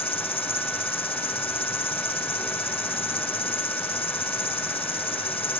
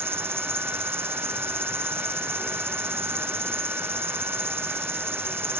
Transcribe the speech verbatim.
(no speech)